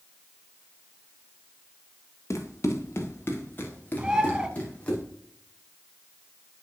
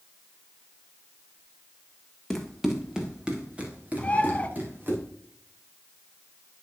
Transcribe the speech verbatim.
(no speech)